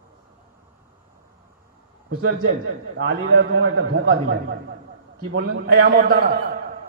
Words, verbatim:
বুঝতে পারছেন? আলীরা তোমার একটা ধোঁকা দিলেন, কি বললেন? এই আমার দাঁড়া,